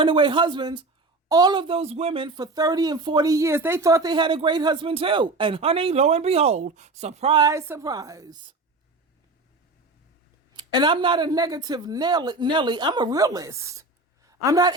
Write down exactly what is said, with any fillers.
runaway husbands, all of those women for thirty and forty years, they thought they had a great husband too. And honey, lo and behold, surprise, surprise. And I'm not a negative Nelly, I'm a realist. I'm not